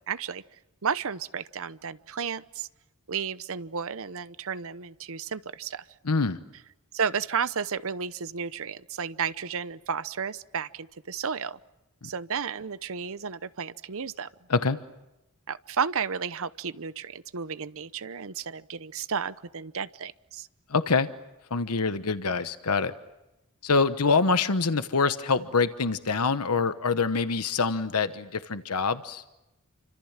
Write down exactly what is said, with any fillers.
Actually, mushrooms break down dead plants, leaves, and wood and then turn them into simpler stuff. Mm. So this process it releases nutrients like nitrogen and phosphorus back into the soil. So then the trees and other plants can use them. Okay. Now, fungi really help keep nutrients moving in nature instead of getting stuck within dead things. Okay. Fungi are the good guys. Got it. So, do all mushrooms in the forest help break things down, or are there maybe some that do different jobs?